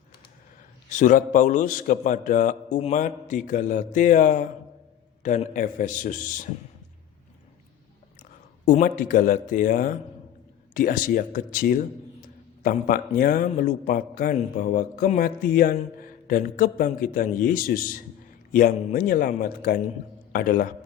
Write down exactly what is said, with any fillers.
Surat Paulus kepada umat di Galatia dan Efesus. Umat di Galatia di Asia Kecil tampaknya melupakan bahwa kematian dan kebangkitan Yesus yang menyelamatkan adalah